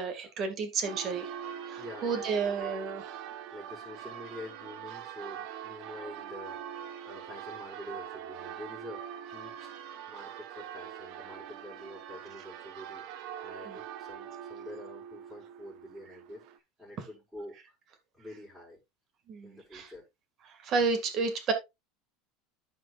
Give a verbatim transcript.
uh, twentieth century, Yeah, who they uh, like the social media is booming, so meanwhile the uh, fashion market is also booming. There is a huge market for fashion. The market value of fashion is also very high. It's some somewhere around two point four billion, I guess, and it would go very high in the future. for which which